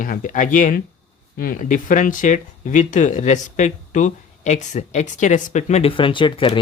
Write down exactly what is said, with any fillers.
यहाँ पे again differentiate with respect to x, x के रेस्पेक्ट में डिफरेंशिएट कर रहे हैं।